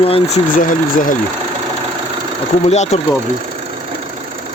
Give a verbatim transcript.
Нюансів взагалі-взагалі. Акумулятор добрий.